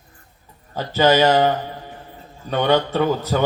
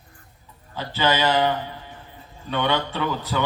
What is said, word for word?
आजच्या या नवरात्र उत्सव